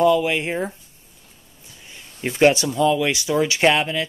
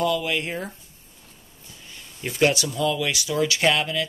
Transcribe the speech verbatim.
Hallway here. You've got some hallway storage cabinets.